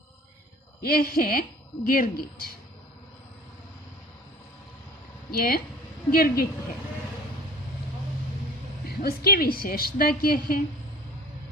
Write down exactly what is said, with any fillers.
ये है गिरगिट, ये गिरगिट है। उसकी विशेषता क्या है?